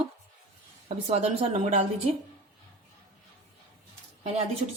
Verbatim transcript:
अभी स्वाद अनुसार नमक डाल दीजिए। मैंने आधी छोटी